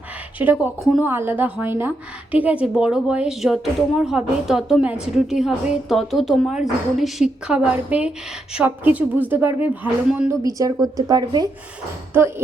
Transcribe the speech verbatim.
সেটা কখনো আলাদা হয় না, ঠিক আছে। বড় বয়স যত তোমার হবে তত ম্যাচুরিটি হবে, তত তোমার জীবনে শিক্ষা বাড়বে, সব কিছু বুঝতে পারবে, ভালো মন্দ বিচার করতে পারবে। তো